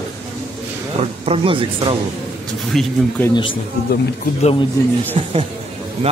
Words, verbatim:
Прогнозик сразу. Выйдем, конечно. Куда мы, куда мы денемся?